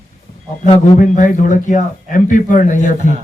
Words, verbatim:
આપણા ગોવિંદભાઈ ધોળકિયા એમપી પણ અહીંયા થી